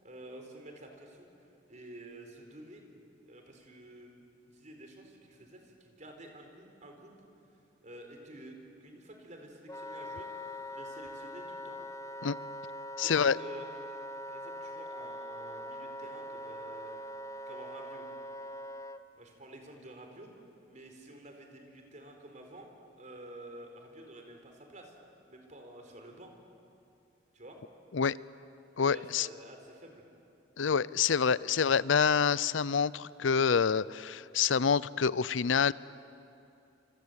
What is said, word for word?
euh, se mettre la pression et euh, se donner, euh, parce que Didier Deschamps, ce qu'il faisait, c'est qu'il gardait un groupe, un groupe euh, et qu'une fois qu'il avait sélectionné un joueur, il le sélectionnait tout le temps. Mmh. C'est vrai. Euh, par exemple, tu vois, un milieu de terrain comme, euh, comme Rabiot. Moi, je prends l'exemple de Rabiot, mais si on avait des milieux de terrain comme avant, euh, Rabiot n'aurait même pas sa place, même pas euh, sur le banc. Tu vois? Ouais, ouais. Ouais, c'est vrai, c'est vrai. Ben, ça montre que, euh, ça montre qu'au final,